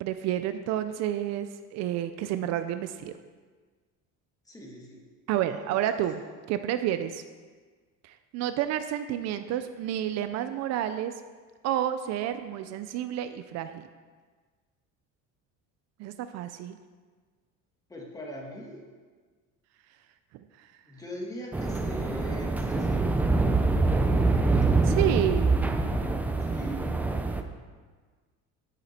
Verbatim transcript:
Prefiero entonces eh, que se me rasgue el vestido. A ver, ahora tú, ¿qué prefieres? ¿No tener sentimientos ni dilemas morales o ser muy sensible y frágil? Eso está fácil. Pues para mí, yo diría que ser sensible. Sí, Sí,